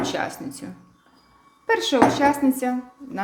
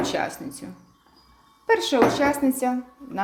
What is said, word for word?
учасницю. Перша учасниця